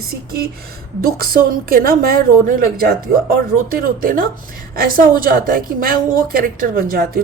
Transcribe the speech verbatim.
किसी की दुख सुन के ना मैं रोने लग जाती हूँ और रोते रोते ना ऐसा हो जाता है कि मैं वो कैरेक्टर बन जाती हूँ।